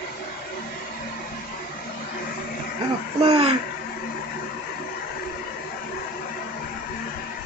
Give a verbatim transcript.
Oh, come on.